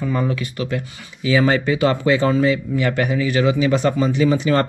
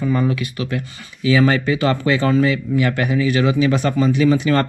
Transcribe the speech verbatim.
मान लो किस्तों पे, ईएमआई पे, तो आपको अकाउंट में यहाँ पैसे देने की ज़रूरत नहीं है। बस आप मंथली मंथली